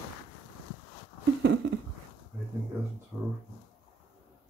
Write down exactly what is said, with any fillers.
I think there's a turtle.